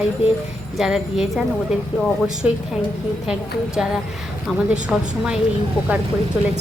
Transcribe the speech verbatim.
সাবস্ক্রাইবে যারা দিয়ে যান ওদেরকে অবশ্যই থ্যাংক ইউ থ্যাংক ইউ যারা আমাদের সব সময় এই উপকার করে চলেছে।